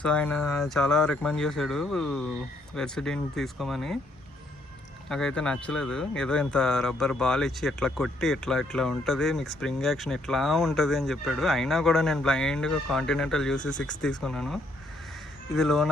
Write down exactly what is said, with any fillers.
So ఆయన చాలా recommend చేశాడు వెర్సిడిన్ తీసుకోమని. నాకైతే నచ్చలేదు. ఏదో ఇంత రబ్బర్ బాల్ ఇచ్చి ఇట్లా కొట్టి ఇట్లా ఇట్లా ఉంటుంది, మీకు స్ప్రింగ్ యాక్షన్ ఇట్లా ఉంటుంది అని చెప్పాడు. అయినా కూడా నేను బ్లైండ్గా కాంటినెంటల్ యూసీ సిక్స్ తీసుకున్నాను. ఇది లోన్